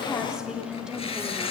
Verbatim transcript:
Half-speed entertainment.